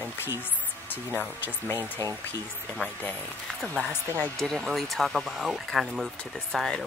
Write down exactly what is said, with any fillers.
and peace to, you know, just maintain peace in my day. The last thing I didn't really talk about, I kind of moved to the side